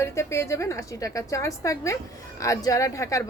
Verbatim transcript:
পেয়ে যাবেন আশি টাকা চার্জ থাকবে। আর যারা ঢাকার